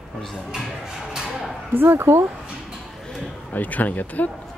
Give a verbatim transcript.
What is that? Isn't that cool? Are you trying to get that?